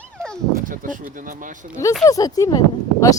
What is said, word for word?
Це то Шудина машина? Везу за ті мене. А